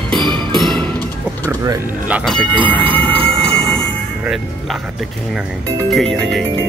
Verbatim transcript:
Relájate, canine. Relájate, canine. Que ya llegué.